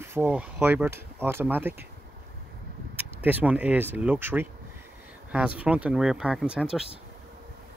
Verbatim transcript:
four hybrid automatic. This one is luxury, has front and rear parking sensors.